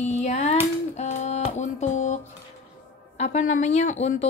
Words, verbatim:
Kemudian uh, untuk apa namanya untuk